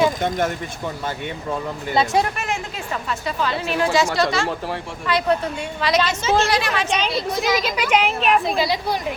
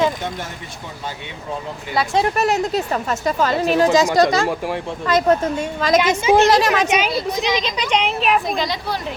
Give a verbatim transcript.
మొత్తం చదివించుకోండి, నాకేం ప్రాబ్లం లేదు. లక్ష రూపాయలు ఎందుకు ఇస్తాం? ఫస్ట్ ఆఫ్ ఆల్ నేను జస్ట్ ఒక అయిపోతుంది వాళ్ళకి స్కూల్ లోనే మంచి दुसरी जगह पे जाएंगे आप गलत बोल रहे